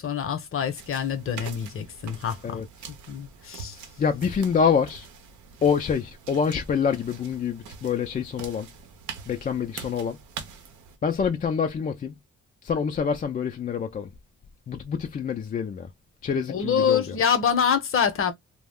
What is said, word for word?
Sonra asla eski haline dönemeyeceksin. Ha, evet. Ya bir film daha var. O şey, Olağan Şüpheliler gibi, bunun gibi böyle şey sonu olan, beklenmedik sonu olan. Ben sana bir tane daha film atayım. Sen onu seversen böyle filmlere bakalım. Bu, bu tip filmler izleyelim ya. Çerezlik gibi güzel oluyor. Olur ya, bana at zaten.